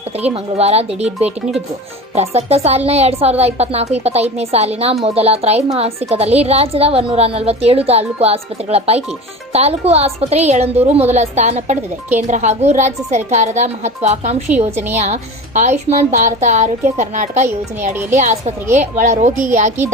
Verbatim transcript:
ಆಸ್ಪತ್ರೆಗೆ ಮಂಗಳವಾರ ದಿಢೀರ್ ಭೇಟಿ ನೀಡಿದ್ರು. ಪ್ರಸಕ್ತ ಸಾಲಿನ ಎರಡ್ ಸಾವಿರದ ಇಪ್ಪತ್ನಾಲ್ಕು ಇಪ್ಪತ್ತೈದನೇ ಸಾಲಿನ ಮೊದಲ ತ್ರೈಮಾಸಿಕದಲ್ಲಿ ರಾಜ್ಯದ ಒನ್ನೂರ ನಲವತ್ತೇಳು ತಾಲೂಕು ಆಸ್ಪತ್ರೆಗಳ ಪೈಕಿ ತಾಲೂಕು ಆಸ್ಪತ್ರೆ ಯಳಂದೂರು ಮೊದಲ ಸ್ಥಾನ ಪಡೆದಿದೆ. ಕೇಂದ್ರ ಹಾಗೂ ರಾಜ್ಯ ಸರ್ಕಾರದ ಮಹತ್ವಾಕಾಂಕ್ಷಿ ಯೋಜನೆಯ ಆಯುಷ್ಮಾನ್ ಭಾರತ ಆರೋಗ್ಯ ಕರ್ನಾಟಕ ಯೋಜನೆ ಅಡಿಯಲ್ಲಿ ಆಸ್ಪತ್ರೆಗೆ ಒಳ ರೋಗಿಯಾಗಿ